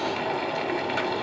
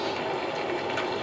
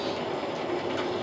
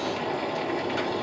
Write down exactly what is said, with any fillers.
(no speech)